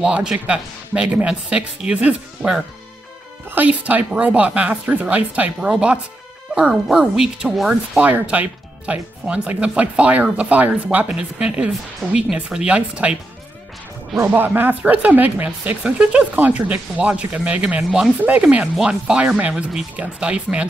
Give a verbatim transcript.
logic that Mega Man six uses, where Ice-type robot masters or Ice-type robots are were weak towards Fire-type type ones. Like the like fire, the Fire's weapon is is a weakness for the Ice-type robot master. It's a Mega Man six, which just contradicts the logic of Mega Man one. So Mega Man one, Fireman was weak against Iceman.